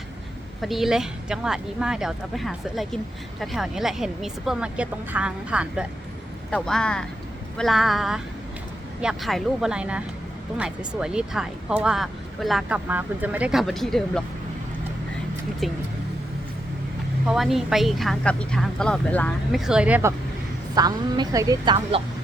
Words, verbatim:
พอดีเลยจังหวะดีมากเดี๋ยวจะไปหาซื้ออะไรกินแถวๆนี้แหละเห็นมีซูเปอร์มาร์เก็ตตรงทางผ่านด้วยแต่ว่าเวลาอยากถ่ายรูปอะไรนะตรงไหนสวยๆรีบถ่ายเพราะว่าเวลากลับมาคุณจะไม่ได้กลับมาที่เดิมหรอกจริงๆเพราะว่านี่ไปอีกทางกลับอีกทางตลอดเวลาไม่เคยได้แบบซ้ำไม่เคยได้จำหรอก